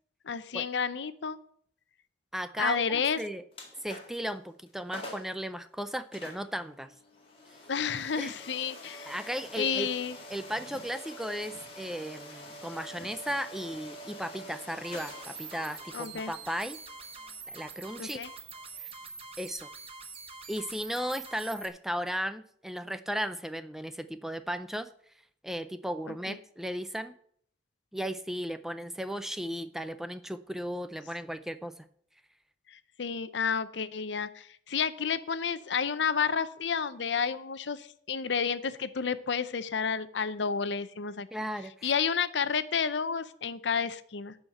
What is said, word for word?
así Bue en granito, acá ahora aderez se se estila un poquito más ponerle más cosas, pero no tantas. sí, Acá el el el y el pancho clásico es, em, con mayonesa y y papitas arriba, papitas tipo okey, papa pie, la crunchy, okey. eso. Y si no, están los restaurantes, en los restaurantes se venden ese tipo de panchos, eh, tipo Okey, gourmet, le dicen, y ahí sí, le ponen cebollita, le ponen chucrut, le ponen cualquier cosa. sí, ah, okey, ya. Sí, aquí le pones hay una barra fría donde hay muchos ingredientes que tú le puedes echar al al dogo, le decimos aquí. Claro. Y hay una carreta de dogos en cada esquina.